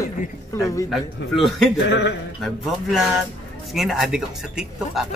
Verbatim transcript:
Fluid. Nag-fluid. Nag-vlog. Ngayon, na-addict ako sa TikTok.